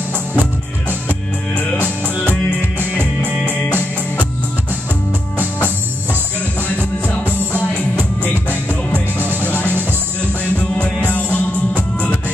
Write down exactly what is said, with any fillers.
(no speech)